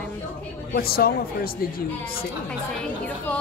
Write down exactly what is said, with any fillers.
What song of hers did you sing? I sang Beautiful.